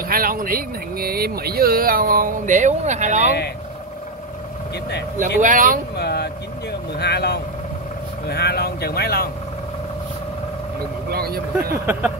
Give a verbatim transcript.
Hai lon con nỉ thằng em Mỹ với ông để uống là hai lon. Chín nè. Là mười ba lon. chín với mười hai lon. mười hai lon trừ mấy lon? mười một lon với mười hai lon.